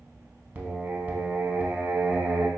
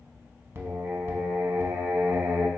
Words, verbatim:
(no speech)